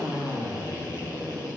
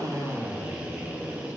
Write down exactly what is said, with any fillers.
(no speech)